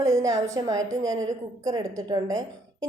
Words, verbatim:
ഇതിനാവശ്യമായിട്ട് ഞാനൊരു കുക്കർ എടുത്തിട്ടുണ്ട്.